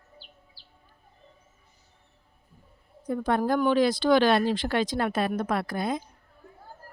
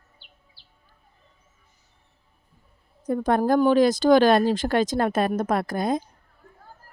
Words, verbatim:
இப்போ பாருங்கள், மூடி வச்சுட்டு ஒரு அஞ்சு நிமிஷம் கழித்து நான் திறந்து பார்க்குறேன்.